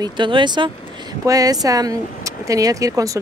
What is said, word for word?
y todo eso, pues um, tenía que ir consultando